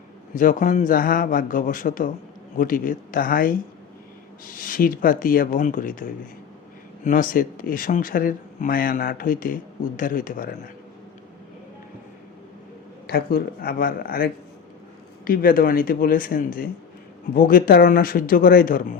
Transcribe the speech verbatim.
যখন যাহা ভাগ্যবশত ঘটিবে তাহাই শির পাতিয়া বহন করিতে হইবে, নচেত এ সংসারের মায়া নাট হইতে উদ্ধার হইতে পারে না। ঠাকুর আবার আরেকটি বেদবাণীতে বলেছেন যে ভোগের তাড়না সহ্য করাই ধর্ম,